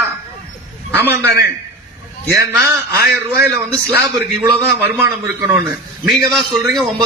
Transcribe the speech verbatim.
ஆமா தானே? ஏன்னா ஆயிரம் ரூபாயில வந்து ஸ்லாப் இருக்கு, இவ்வளவுதான் வருமானம் இருக்கணும்னு. நீங்க தான் சொல்றீங்க